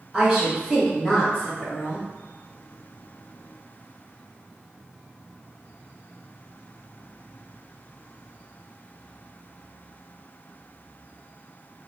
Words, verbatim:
I should think not, said the Earl.